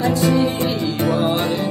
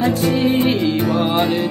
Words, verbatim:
言われ